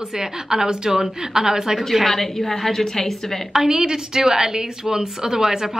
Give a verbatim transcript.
it and I was done, and I was like, okay, you had it, you had your taste of it. I needed to do it at least once, otherwise I probably